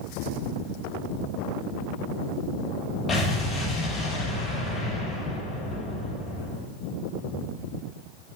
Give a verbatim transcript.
(no speech)